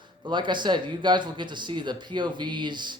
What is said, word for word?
But like I said, you guys will get to see the P O Vs